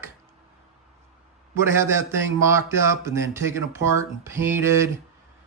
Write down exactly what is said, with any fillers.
would have had that thing mocked up and then taken apart and painted.